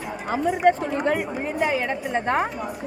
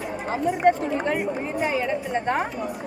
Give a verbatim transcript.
அமிர்த துளிகள் விழுந்த இடத்துல தான்